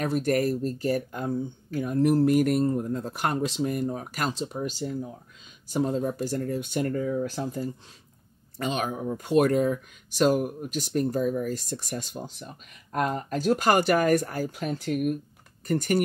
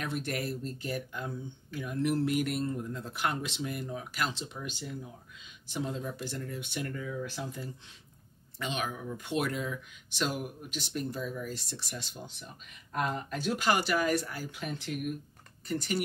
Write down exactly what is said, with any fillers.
Every day we get, um, you know, a new meeting with another congressman or a council person or some other representative, senator or something, or a reporter. So just being very, very successful. So uh, I do apologize. I plan to continue